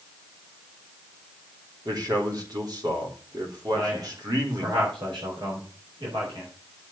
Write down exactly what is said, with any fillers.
Their shell is still soft, their flesh I, extremely Perhaps hot. I shall come, if I can.